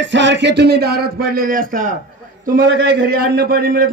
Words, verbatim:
सारखे तुम्ही दारात पडलेले असता, तुम्हाला काही घरी अन्न पाणी मिळत